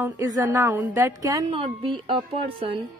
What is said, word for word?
Is a noun that cannot be a person